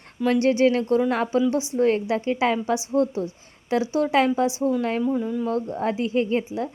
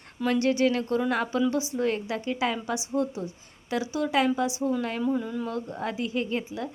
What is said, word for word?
म्हणजे जेणेकरून आपण बसलो एकदा की टाईमपास होतोच. तर तो टाईमपास होऊ नये म्हणून मग आधी हे घेतलं